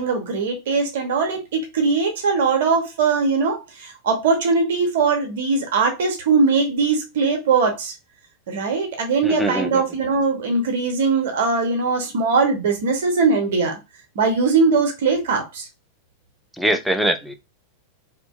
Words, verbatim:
a great taste and all, it, it creates a lot of uh, you know opportunity for these artists who make these clay pots, right? Again, they are kind of you know increasing uh, you know small businesses in India by using those clay cups. Yes, definitely.